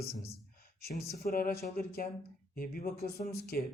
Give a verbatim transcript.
Şimdi sıfır araç alırken e, bir bakıyorsunuz ki